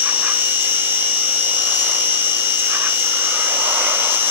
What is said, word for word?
(no speech)